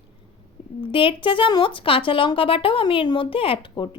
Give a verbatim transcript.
দেড় চা চামচ কাঁচা লঙ্কা বাটাও আমি এর মধ্যে অ্যাড করলাম।